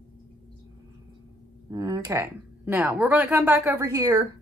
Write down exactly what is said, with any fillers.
Okay, now we're going to come back over here